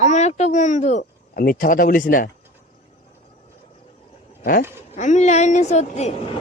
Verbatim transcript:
আমার একটা বন্ধু। আমি মিথ্যা কথা বলিস না, হ্যাঁ? আমি লাইনে সত্যি।